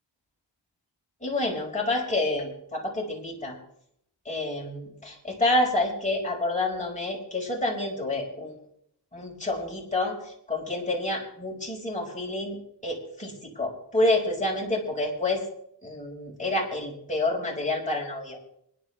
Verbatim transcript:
Y bueno, capaz que, capaz que te invita. Eh, estaba, ¿sabes qué? Acordándome que yo también tuve un, un chonguito con quien tenía muchísimo feeling eh, físico, pura y exclusivamente porque después mm, era el peor material para novio.